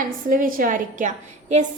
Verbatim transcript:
മനസ്സിൽ വിചാരിക്കുക. യെസ്